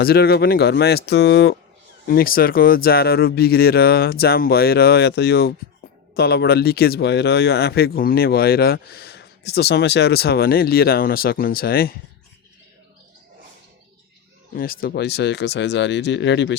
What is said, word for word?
हजुरहरूको पनि घरमा यस्तो मिक्सरको जारहरू बिग्रेर जाम भएर या त यो तलबाट लिकेज भएर यो आफै घुम्ने भएर त्यस्तो समस्याहरू छ भने लिएर आउन सक्नुहुन्छ है। यस्तो भइसकेको छ जारी रेडी भइसक्यो।